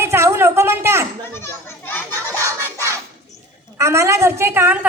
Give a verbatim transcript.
जाऊ नको म्हणतात, आम्हाला घरचे काम